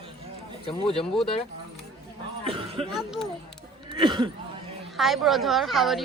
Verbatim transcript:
જમવું જમવું તારે. હાય બ્રધર, હાઉ આર યુ?